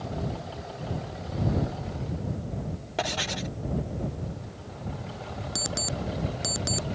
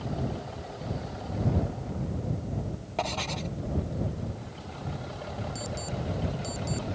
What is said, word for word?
(no speech)